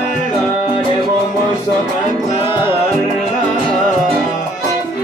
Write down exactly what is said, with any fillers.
Ne bomboş sokaklarda